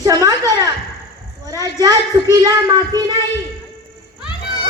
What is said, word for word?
क्षमा करा, स्वराज्यात चुकीला माफी नाही.